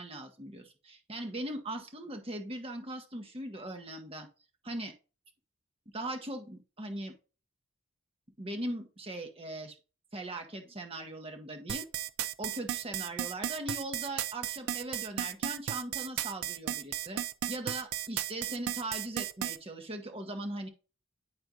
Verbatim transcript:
lazım diyorsun. Yani benim aslında tedbirden kastım şuydu, önlemden. Hani daha çok hani benim şey e, felaket senaryolarımda değil, o kötü senaryolarda hani yolda akşam eve dönerken çantana saldırıyor birisi ya da işte seni taciz etmeye çalışıyor ki o zaman hani